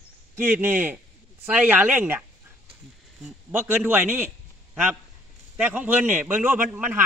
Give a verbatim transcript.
กรีดนี่ใส่ยาเร่งเนี่ยบ่เกินถ้วยนี่ครับแต่ของเพิ่นเนี่ยเบิ่งดูมันมัน